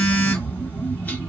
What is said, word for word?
(no speech)